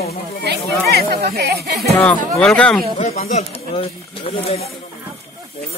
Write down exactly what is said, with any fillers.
welcome.